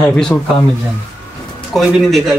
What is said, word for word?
Heavy suit कहाँ मिल जाएंगे? कोई भी नहीं देखा।